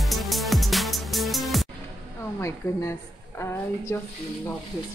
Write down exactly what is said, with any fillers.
Oh my goodness, I just love this